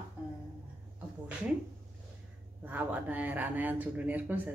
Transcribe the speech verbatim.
أبوشين ذهب أنا رأنا ينتظرون يركون